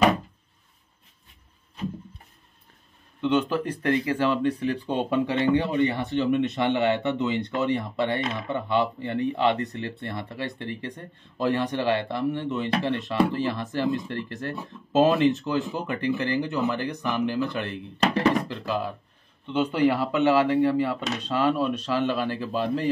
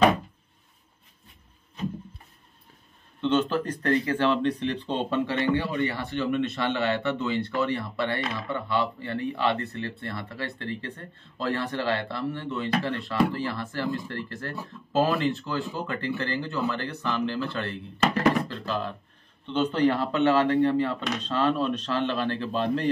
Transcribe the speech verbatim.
तो दोस्तों इस तरीके से हम अपनी स्लिप्स को ओपन करेंगे और यहाँ से जो हमने निशान लगाया था दो इंच का और यहाँ पर है, यहाँ पर हाफ यानी आधी स्लिप्स यहाँ तक है इस तरीके से, और यहाँ से लगाया था हमने दो इंच का निशान। तो यहाँ से हम इस तरीके से पौन इंच को इसको कटिंग करेंगे जो हमारे के सामने में चढ़ेगी, ठीक है, इस प्रकार। तो दोस्तों यहाँ पर लगा देंगे हम यहाँ पर निशान, और निशान लगाने के बाद में